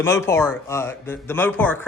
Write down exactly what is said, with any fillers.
The Mopar, uh, the, the Mopar